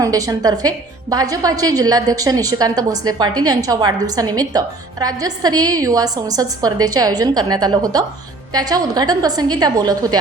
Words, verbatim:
फाउंडेशनतर्फे भाजपाचे जिल्हाध्यक्ष निशिकांत भोसले पाटील यांच्या वाढदिवसानिमित्त राज्यस्तरीय युवा संसद स्पर्धेचे आयोजन करण्यात आलं होतं। त्याच्या उद्घाटन प्रसंगी त्या बोलत होत्या।